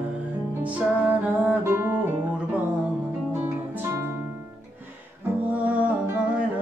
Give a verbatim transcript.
Sana kurban olsun.